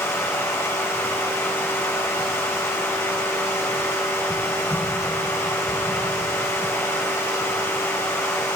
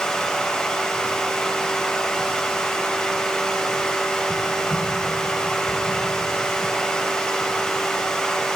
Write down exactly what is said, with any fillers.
(no speech)